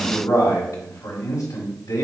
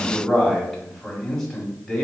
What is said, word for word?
He arrived, and for an instant